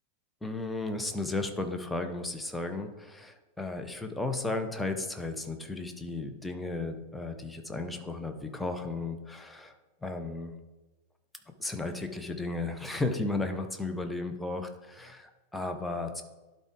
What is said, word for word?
Hm, ist 'ne sehr spannende Frage, muss ich sagen. Äh, ich würde auch sagen, teils, teils. Natürlich die Dinge, äh, die ich jetzt angesprochen habe, wie Kochen, ähm, sind alltägliche Dinge, die man einfach zum Überleben braucht. Aber z